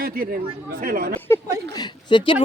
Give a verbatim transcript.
เสียจิต